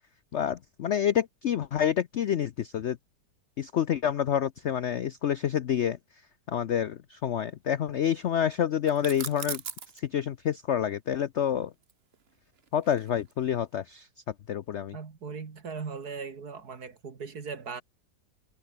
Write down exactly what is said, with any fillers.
বা মানে এটা কি ভাই, এটা কি জিনিস দিচ্ছ যে স্কুল থেকে আমরা ধর হচ্ছে মানে স্কুলের শেষের দিকে আমাদের সময়, তো এখন এই সময় এসে যদি আমাদের এই ধরনের সিচুয়েশন ফেস করা লাগে তাহলে তো হতাশ ভাই, ফুললি হতাশ ছাত্রদের উপরে আমি। আর পরীক্ষার হলে এগুলো মানে খুব বেশি যে